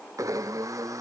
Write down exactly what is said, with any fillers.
(no speech)